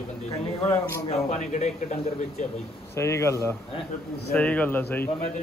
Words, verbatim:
ਕੰਨੀ ਵਾਲਾ ਮੰਗਿਆ ਆਪਾਂ ਨੇ ਕਿਹੜੇ ਇੱਕ ਡੰਗਰ ਵੇਚਿਆ ਬਾਈ। ਸਹੀ ਗੱਲ ਆ, ਸਹੀ ਗੱਲ ਆ, ਸਹੀ।